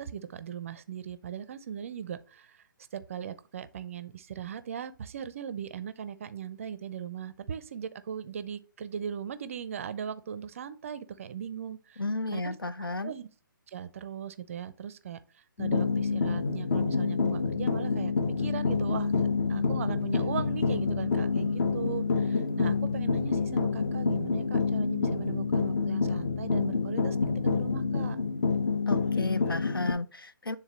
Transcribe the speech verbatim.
gitu Kak, di rumah sendiri. Padahal kan sebenarnya juga setiap kali aku kayak pengen istirahat ya, pasti harusnya lebih enak kan ya Kak, nyantai gitu ya di rumah. Tapi sejak aku jadi kerja di rumah, jadi nggak ada waktu untuk santai gitu, kayak bingung. Mmm, Karena kan ya setiap hari paham. harus kerja terus gitu ya, terus kayak nggak ada waktu istirahatnya. Kalau misalnya aku nggak kerja malah kayak kepikiran gitu, "Wah, aku nggak akan punya uang nih," kayak gitu kan Kak, kayak gitu. Nah, aku pengen nanya sih sama Kakak, gimana ya Kak caranya bisa menemukan waktu yang santai dan berkualitas nih ketika di rumah Kak? Oke, paham. Mem